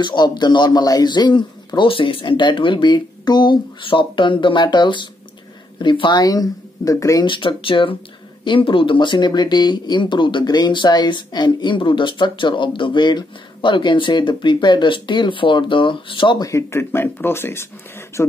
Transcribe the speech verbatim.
of the normalizing process, and that will be to soften the metals, refine the grain structure, improve the machinability, improve the grain size, and improve the structure of the weld, or you can say the prepare the steel for the sub heat treatment process. So